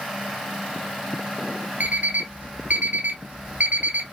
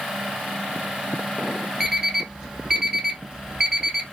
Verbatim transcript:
(no speech)